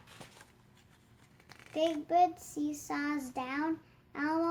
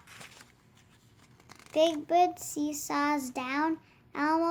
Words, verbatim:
Big Bird seesaws down Elmo